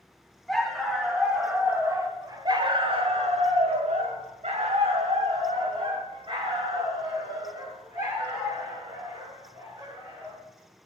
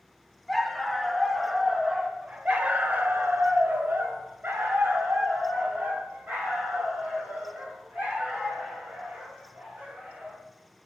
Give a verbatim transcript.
(no speech)